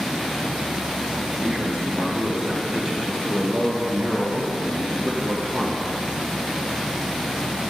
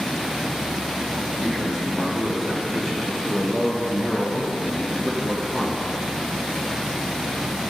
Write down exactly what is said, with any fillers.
to a low narrow opening with a front.